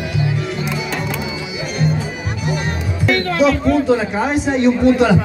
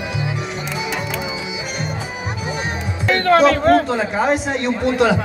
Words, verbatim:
Dos puntos en la cabeza y un punto en la